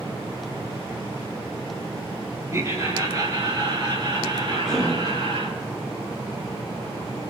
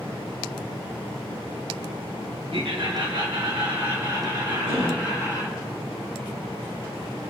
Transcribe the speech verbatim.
(no speech)